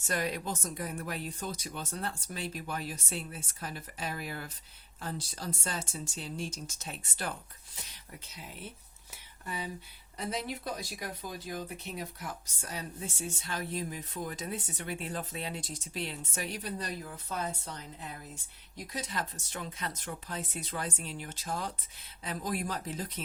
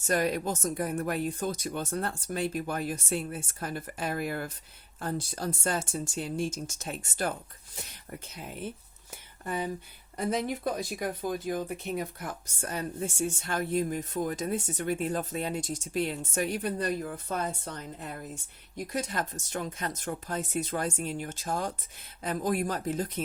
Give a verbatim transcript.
So it wasn't going the way you thought it was, and that's maybe why you're seeing this kind of area of un- uncertainty and needing to take stock. Okay. Um, and then you've got, as you go forward, you're the King of Cups, and this is how you move forward, and this is a really lovely energy to be in. So even though you're a fire sign, Aries, you could have a strong Cancer or Pisces rising in your chart, um, or you might be looking